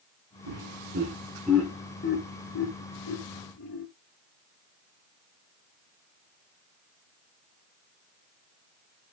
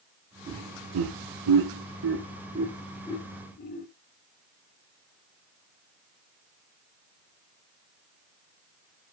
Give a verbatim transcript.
(no speech)